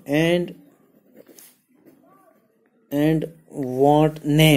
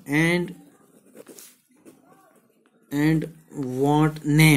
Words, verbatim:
and and what name?